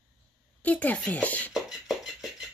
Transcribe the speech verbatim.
Get that fish.